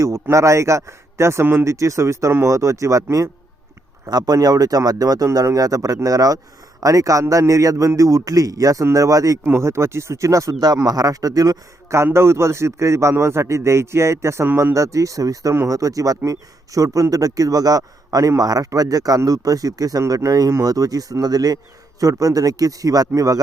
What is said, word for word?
उठणार आहे का त्या संबंधीची सविस्तर महत्त्वाची बातमी आपण या व्हिडिओच्या माध्यमातून जाणून घेण्याचा प्रयत्न करणार आहोत। आणि कांदा निर्यात बंदी उठली या संदर्भात एक महत्त्वाची सूचना सुद्धा महाराष्ट्रातील कांदा उत्पादक शेतकरी बांधवांसाठी द्यायची आहे। त्या संबंधाची सविस्तर महत्त्वाची बातमी शेवटपर्यंत नक्कीच बघा। आणि महाराष्ट्र राज्य कांदा उत्पादक शेतकरी संघटनेने ही महत्त्वाची सूचना दिली, शेवटपर्यंत नक्कीच ही बातमी बघा।